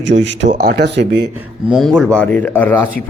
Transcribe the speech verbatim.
জ্যৈষ্ঠ আঠাশে মে মঙ্গলবারের রাশিফল।